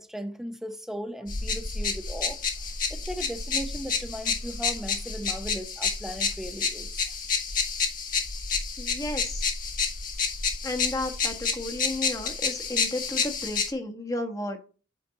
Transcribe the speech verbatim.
strengthens the soul and fills you with awe. It's like a destination that reminds you how massive and marvelous our planet really is. Yes, and the Patagonian is indebted to the breathing. Your what?